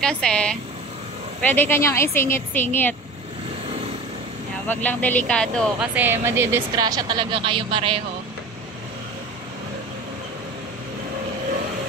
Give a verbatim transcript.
Kasi, pwede kanyang isingit-singit. Yan, wag lang delikado kasi madidisgrasya talaga kayo pareho.